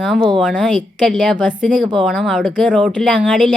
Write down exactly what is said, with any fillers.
ഞാൻ പോവാണ് ഇക്കല്ല ബസ്സിന് പോകണം അവിടേക്ക് റോട്ടിൽ അങ്ങാടിയിൽ